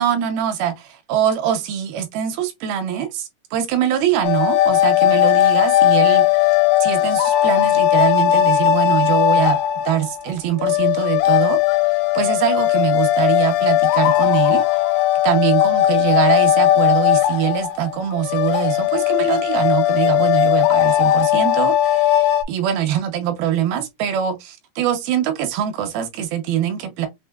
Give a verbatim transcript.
No, no, no, o sea, o o si está en sus planes, pues que me lo diga, ¿no? O sea, que me lo diga si él si está en sus planes literalmente el decir: "Bueno, yo voy a dar el cien por ciento de todo", pues es algo que me gustaría platicar con él. También como que llegar a ese acuerdo y si él está como seguro de eso, pues que me lo diga, ¿no? Que me diga: "Bueno, yo voy a pagar el cien por ciento y bueno, yo no tengo problemas", pero, digo, siento que son cosas que se tienen que pla